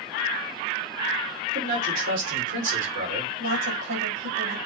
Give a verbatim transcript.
But not your trusting princes, brother. Lots of clever people have